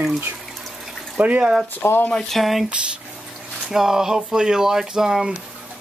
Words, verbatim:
But yeah, that's all my tanks. Uh, hopefully you like them.